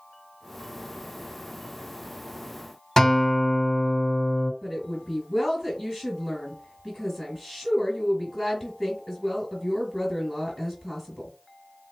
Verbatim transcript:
But it would be well that you should learn, because I'm sure you will be glad to think as well of your brother-in-law as possible.